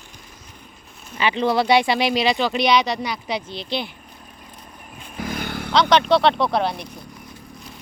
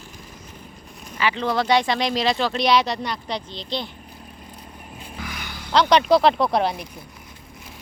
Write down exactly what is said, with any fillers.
આટલું હવે ગાઈસ અમે મેળા ચોકડી આવ્યા હતા નાખતા જઈએ કે આમ કટકો કટકો કરવાની છે